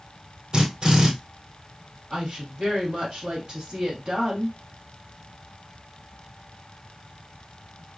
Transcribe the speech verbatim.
I should very much like to see it done.